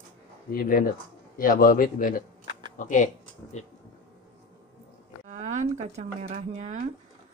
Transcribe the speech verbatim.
di blender ya, bawah bit di blender. Oke, kacang merahnya